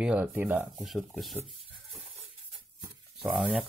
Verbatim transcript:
tidak kusut-kusut. Soalnya